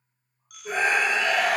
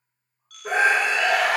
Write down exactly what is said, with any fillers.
(no speech)